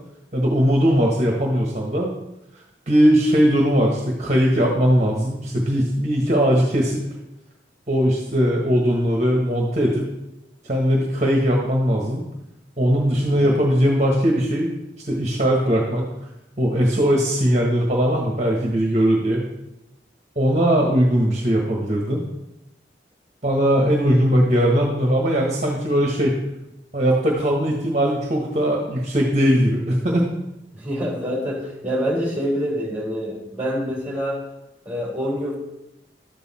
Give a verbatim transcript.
ya da umudun varsa yapamıyorsan da bir şey durumu var, işte kayık yapman lazım. İşte bir, bir iki ağacı kesip o işte odunları monte edip kendine bir kayık yapman lazım. Onun dışında yapabileceğin başka bir şey işte işaret bırakmak. O S O S sinyalleri falan var mı? Belki biri görür diye. Ona uygun bir şey yapabilirdin. Bana en uygun gelenler bunlar ama yani sanki böyle şey hayatta kalma ihtimali çok da yüksek değil gibi. Ya zaten ya bence şey bile değil hani ben mesela on yıl